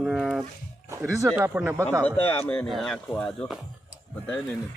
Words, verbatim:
result આપણને બતાવે બતાવે અમે એને આખો આ જો બતાવે ને